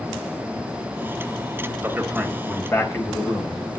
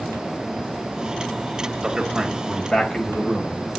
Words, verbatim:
Doctor Frank went back into the room.